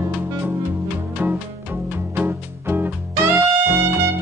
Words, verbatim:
(no speech)